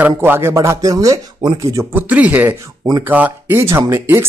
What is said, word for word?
क्रम को आगे बढ़ाते हुए उनकी जो पुत्री है उनका एज हमने एक